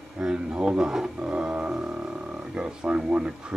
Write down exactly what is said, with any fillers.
And hold on, uh, I gotta find one to